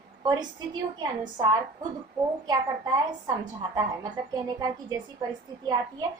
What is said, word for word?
परिस्थितियों के अनुसार खुद को क्या करता है, समझाता है। मतलब कहने का कि जैसी परिस्थिति आती है